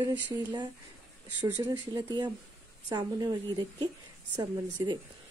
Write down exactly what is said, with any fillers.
ಸೃಜನಶೀಲ ಸೃಜನಶೀಲತೆಯ ಸಾಮಾನ್ಯವಾಗಿ ಇದಕ್ಕೆ ಸಂಬಂಧಿಸಿದೆ.